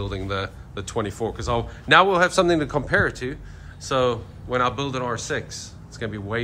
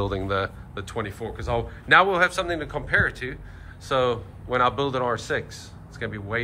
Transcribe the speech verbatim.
building the, the twenty-four, because I'll now we'll have something to compare it to. So when I build an R six, it's going to be way